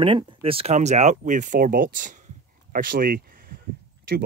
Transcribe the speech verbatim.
This comes out with four bolts, actually two bolts.